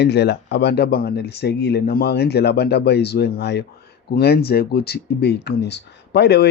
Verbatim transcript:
Indlela abantu abanganelisekile noma ngendlela abantu abayizwe ngayo kungenzeka ukuthi ibe yiqiniso. By the way,